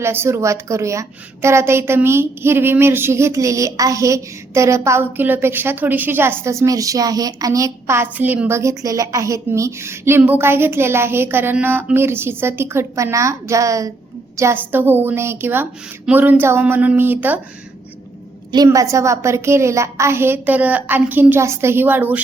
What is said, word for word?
ला सुरुवात करूया. तर आता इथं मी हिरवी मिरची घेतलेली आहे. तर पाव किलोपेक्षा थोडीशी जास्तच मिरची आहे आणि एक पाच लिंब घेतलेले आहेत. मी लिंबू काय घेतलेला आहे कारण मिरचीचं तिखटपणा जा जास्त होऊ नये किंवा मुरून जावं म्हणून मी इथं लिंबाचा वापर केलेला आहे. तर आणखीन जास्तही वाढवू